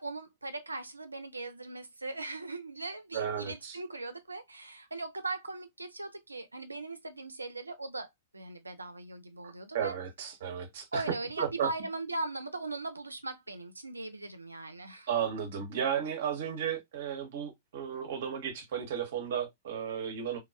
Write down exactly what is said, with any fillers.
onun para karşılığı beni gezdirmesiyle bir Evet. iletişim kuruyorduk ve hani o kadar komik geçiyordu ki hani benim istediğim şeyleri o da hani bedava yiyor gibi oluyordu ve Evet, evet. öyle öyle bir bayramın bir anlamı da onunla buluşmak benim için diyebilirim yani. Anladım. Yani az önce, eee, bu, ııı, odama geçip, hani, telefonda, eee, yılan